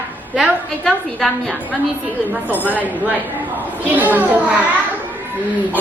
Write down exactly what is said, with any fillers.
แล้วไอ้เจ้าสีดำเนี่ยมันมีสีอื่นผสมอะไรอยู่ด้วยที่หนูมันเจอมานี่